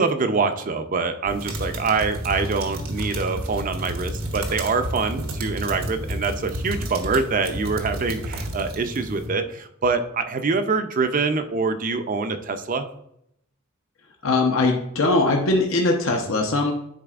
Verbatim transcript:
Love a good watch though, but I'm just like, I, I don't need a phone on my wrist, but they are fun to interact with, and that's a huge bummer that you were having uh, issues with it. But have you ever driven or do you own a Tesla? Um, I don't. I've been in a Tesla. Some